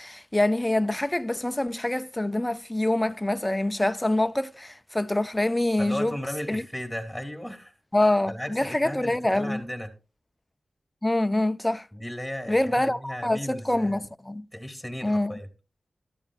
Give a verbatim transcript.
يعني هي تضحكك بس مثلا مش حاجة تستخدمها في يومك، مثلا يعني مش هيحصل موقف فتروح رامي فاللي هو تقوم رامي جوكس. الإفيه ده، أيوه. على اه، عكس غير حاجات الإفيهات اللي قليلة بتتقال قوي. عندنا، امم صح. دي اللي هي غير بقى الإفيهات اللي فيها لو سيت ميمز كوم مثلا. تعيش سنين امم حرفيا.